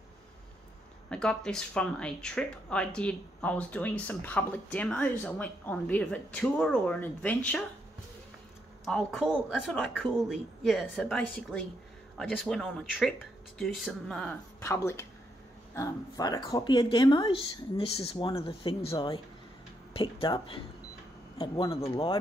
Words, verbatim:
I got this from a trip I did. I was doing some public demos. I went on a bit of a tour or an adventure. I'll call, that's what I call the, yeah, so basically I just went on a trip to do some uh, public um, photocopier demos, and this is one of the things I picked up at one of the libraries.